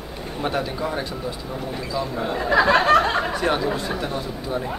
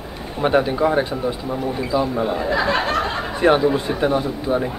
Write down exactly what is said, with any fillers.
Kun mä täytin kahdeksantoista, mä muutin Tammelaan. Siellä on tullut sitten asuttua niin